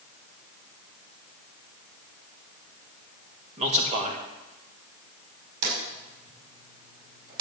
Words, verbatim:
Multiply.